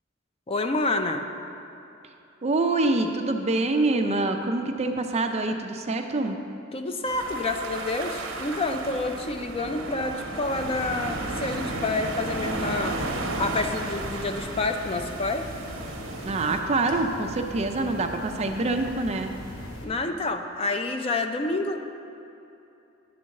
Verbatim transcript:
Oi, mana. Oi, tudo bem, irmã? Como que tem passado aí? Tudo certo? Tudo certo, graças a Deus. Então, tô te ligando pra te falar da se a gente vai fazer uma a festa do, do Dia dos Pais pro nosso pai. Ah, claro, com certeza, não dá pra passar em branco, né? Não, então, aí já é domingo.